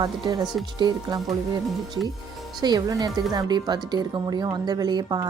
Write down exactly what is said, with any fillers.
பார்த்துட்டு ரசிச்சுட்டே இருக்கலாம் போலவே இருந்துச்சு. ஸோ எவ்வளோ நேரத்துக்கு தான் அப்படியே பார்த்துட்டே இருக்க முடியும், வந்த வேலையை பா